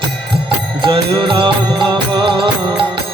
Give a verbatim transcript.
Joy Radha